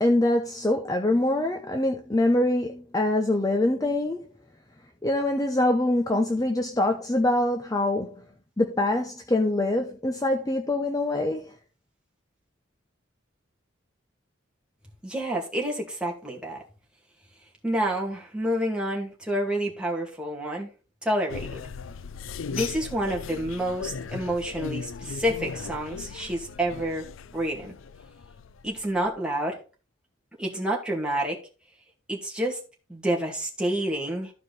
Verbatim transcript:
And that's so Evermore. I mean, memory as a living thing. You know, and this album constantly just talks about how the past can live inside people in a way. Yes, it is exactly that. Now, moving on to a really powerful one, Tolerate. This is one of the most emotionally specific songs she's ever written. It's not loud, it's not dramatic, it's just devastating